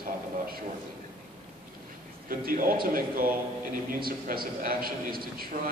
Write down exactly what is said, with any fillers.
talk about shortly. But the ultimate goal in immune suppressive action is to try